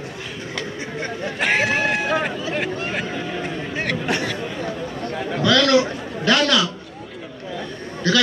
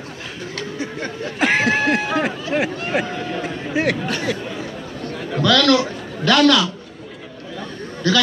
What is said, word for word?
Bueno, Dana.